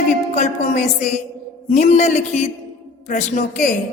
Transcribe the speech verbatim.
विकल्पों में से निम्नलिखित प्रश्नों के